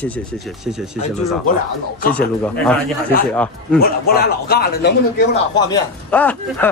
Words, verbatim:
谢谢谢谢谢谢谢谢陆哥，我俩老谢谢陆哥啊，谢谢啊，我俩我俩老干了，能不能给我俩画面啊？